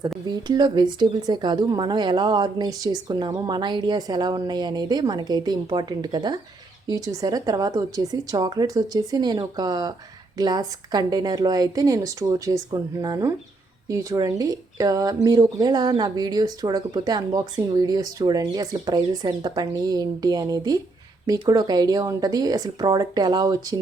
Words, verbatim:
వీటిలో వెజిటేబుల్సే కాదు, మనం ఎలా ఆర్గనైజ్ చేసుకున్నామో, మన ఐడియాస్ ఎలా ఉన్నాయి అనేది మనకైతే ఇంపార్టెంట్ కదా. ఇవి చూసారా. తర్వాత వచ్చేసి చాక్లెట్స్ వచ్చేసి నేను ఒక గ్లాస్ కంటైనర్లో అయితే నేను స్టోర్ చేసుకుంటున్నాను. ఇవి చూడండి. మీరు ఒకవేళ నా వీడియోస్ చూడకపోతే అన్బాక్సింగ్ వీడియోస్ చూడండి, అసలు ప్రైజెస్ ఎంత పడినాయి ఏంటి అనేది మీకు కూడా ఒక ఐడియా ఉంటుంది, అసలు ప్రోడక్ట్ ఎలా వచ్చింది